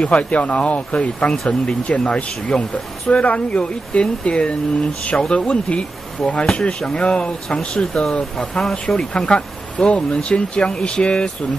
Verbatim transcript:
坏掉，然后可以当成零件来使用的。虽然有一点点小的问题，我还是想要尝试的把它修理看看。所以我们先将一些损